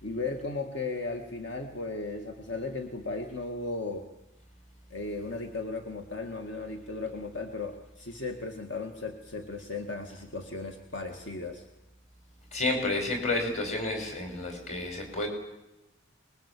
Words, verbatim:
y ver como que al final, pues a pesar de que en tu país no hubo eh, una dictadura como tal, no había una dictadura como tal, pero sí se presentaron, se, se presentan esas situaciones parecidas. Siempre, siempre hay situaciones en las que se puede